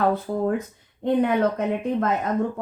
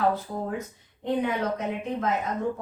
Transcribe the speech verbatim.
households in a locality by a group